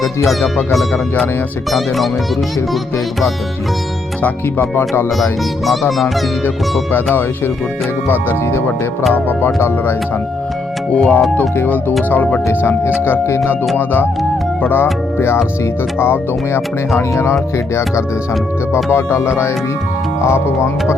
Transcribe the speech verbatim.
ਜੀ ਅੱਜ ਆਪਾਂ ਗੱਲ ਕਰਨ ਜਾ ਰਹੇ ਹਾਂ ਸਿੱਖਾਂ ਦੇ ਨੌਵੇਂ ਗੁਰੂ ਸ਼੍ਰੀ ਗੁਰੂ ਤੇਗ ਬਹਾਦਰ ਜੀ ਸਾਖੀ ਬਾਬਾ ਅਟੱਲ ਰਾਏ ਜੀ। ਮਾਤਾ ਨਾਨਕੀ ਜੀ ਦੇ ਕੁੱਖੋਂ ਪੈਦਾ ਹੋਏ ਸ਼੍ਰੀ ਗੁਰੂ ਤੇਗ ਬਹਾਦਰ ਜੀ ਦੇ ਵੱਡੇ ਭਰਾ ਬਾਬਾ ਅਟੱਲ ਰਾਏ ਸਨ। ਉਹ ਆਪ ਤੋਂ ਕੇਵਲ ਦੋ ਸਾਲ ਵੱਡੇ ਸਨ, ਇਸ ਕਰਕੇ ਇਹਨਾਂ ਦੋਵਾਂ ਦਾ ਬੜਾ ਪਿਆਰ ਸੀ ਤੇ ਆਪ ਦੋਵੇਂ ਆਪਣੇ ਹਾਣੀਆਂ ਨਾਲ ਖੇਡਿਆ ਕਰਦੇ ਸਨ ਤੇ ਬਾਬਾ ਅਟੱਲ ਰਾਏ ਵੀ ਆਪ ਵਾਂਗ